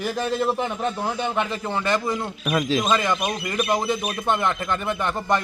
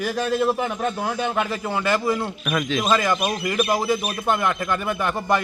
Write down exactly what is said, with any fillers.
ਇਹ ਕਰਕੇ ਜਦੋਂ ਭੈਣ ਭਰਾ ਦੋਵੇਂ ਟਾਈਮ ਕੱਢ ਕੇ ਚੋਣ ਡੈ ਪੂ ਇਹਨੂੰ ਹਾਂਜੀ ਹਰਿਆ ਪਾਊ ਫੀਡ ਪਾਊ ਤੇ ਦੁੱਧ ਭਾਵੇਂ ਅੱਠ ਕਰਦੇ ਮੈਂ ਦਸ ਬਾਈ